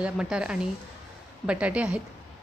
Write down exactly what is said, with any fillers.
मटार आणि बटाटे आहेत.